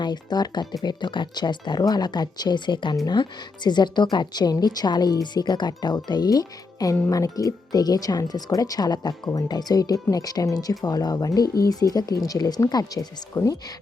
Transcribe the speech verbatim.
నైఫ్తో are కత్తిపేటతో cut చేస్తారు. అలా cut చేసే కన్నా సిజర్తో కట్ చేయండి, చాలా ఈజీగా కట్ అవుతాయి అండ్ మనకి తెగే ఛాన్సెస్ కూడా చాలా తక్కువ ఉంటాయి. సో ఈ టిప్ నెక్స్ట్ టైం నుంచి ఫాలో అవ్వండి. ఈజీగా గ్రీన్ చిల్లీస్ని కట్ చేసేసుకొని